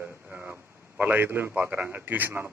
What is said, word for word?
பல இதுலையும் பார்க்குறாங்க, டியூஷன் அனுப்புகிறாங்க.